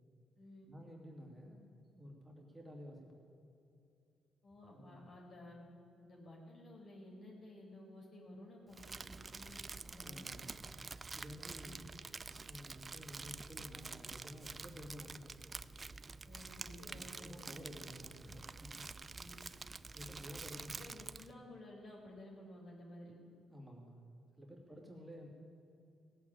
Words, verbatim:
நாங்க ம். எப்படின்னாங்க, ஒரு பாட்ட கேட்டாலே வாசிப்போம். ஓ! அப்ப அந்த அந்த பட்டன்ல உள்ள எந்தெந்த எந்த ஓசை வரும்னு அப்ப உங்களுக்கு தெரிஞ்சிருக்குமா? ஆமா. இது வந்து அ வந்து உங்களுக்கு சொல்லுமா? எப்படின்னா சில பேர் வந்து ஒலிக்கும். ஓ! சிறப்பு. ரொம்ப பவர் அதிகமா இருக்கும். ஏதோ லோட் அதிகமா அப்புறம் இந்த புல்லாங்குழல்லாம் அப்படித்தானே பண்ணுவாங்க அந்த மாதிரி. ஆமாமா. சில பேர் படிச்சவங்களே